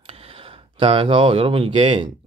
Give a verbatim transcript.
자, 그래서 여러분 이게